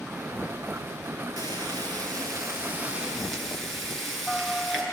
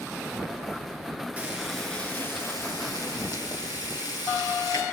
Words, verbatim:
(no speech)